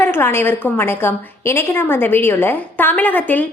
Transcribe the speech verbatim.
அனைவருக்கும் வணக்கம். இன்னைக்கு நம்ம இந்த வீடியோல தமிழகத்தில்